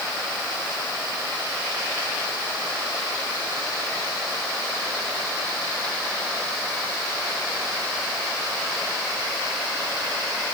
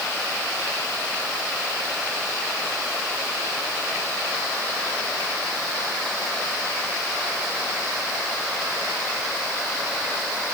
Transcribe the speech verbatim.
(no speech)